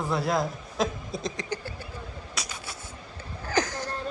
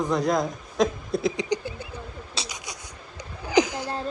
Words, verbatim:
हजार